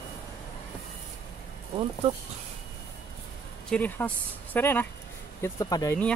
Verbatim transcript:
Untuk ciri khas Serena itu tetap ada ini ya,